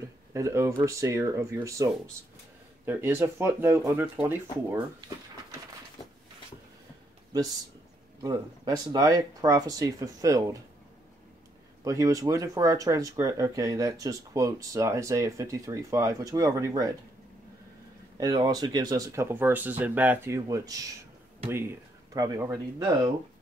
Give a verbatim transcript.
and overseer of your souls. There is a footnote under twenty-four. This uh, messianic prophecy fulfilled. But he was wounded for our transgression. Okay, that just quotes uh, Isaiah fifty-three five, which we already read. And it also gives us a couple verses in Matthew, which we probably already know.